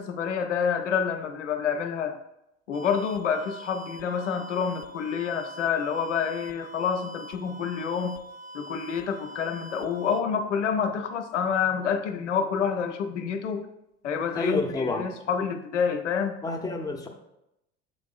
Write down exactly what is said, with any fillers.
السفرية ده نادرًا لمّا بنبقى بنعملها، وبرضه بقى في صحاب جديدة مثلًا طلعوا من الكلية نفسها، اللي هو بقى إيه، خلاص أنت بتشوفهم كل يوم في كليتك والكلام من ده، وأول ما الكلية ما هتخلص أنا متأكد إن هو كل واحد هيشوف دنيته، هيبقى زيهم أيوه زي طبعًا، صحاب الابتدائي فاهم؟ وهتعمل